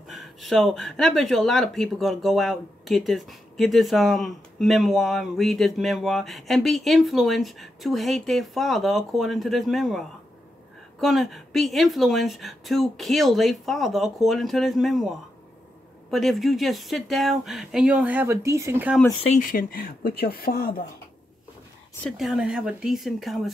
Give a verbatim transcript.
So, and I bet you a lot of people going to go out, get this, get this um memoir, and read this memoir, and be influenced to hate their father according to this memoir. Gonna be influenced to kill their father according to this memoir. But if you just sit down and you don't have a decent conversation with your father, sit down and have a decent conversation.